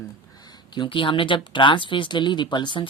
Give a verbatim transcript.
क्योंकि हमने जब ट्रांस फेस ले ली रिपल्सन